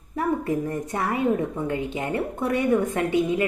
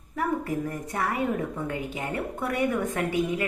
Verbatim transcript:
നമുക്കിന്ന് ചായയോടൊപ്പം കഴിക്കാനും കുറേ ദിവസം ടിന്നിൽ